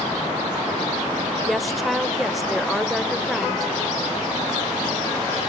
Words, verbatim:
Yes, child, yes, there are darker crimes.